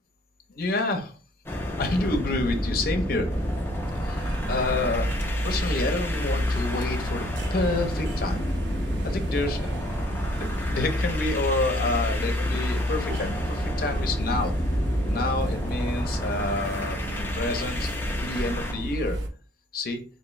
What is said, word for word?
Yeah, I do agree with you. Same here. Uh, Personally, I don't want to wait for the perfect time. I think there's there can be or uh, there can be perfect time. Perfect time is now. Now it means uh, in present at the end of the year. See,